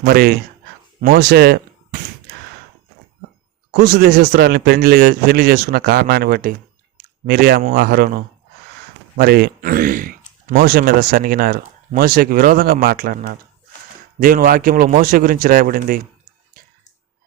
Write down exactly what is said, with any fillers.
మరి మోషే కూసు దేశస్తురాలని పెళ్లి పెళ్లి చేసుకున్న కారణాన్ని బట్టి మిరియాము అహరోను మరి మోషే మీద సనిగినారు, మోషేకి విరోధంగా మాట్లాడినారు. దేవుని వాక్యంలో మోషే గురించి రాయబడింది,